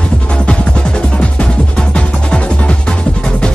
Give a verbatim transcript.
(no speech)